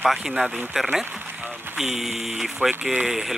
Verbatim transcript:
página de internet y fue que el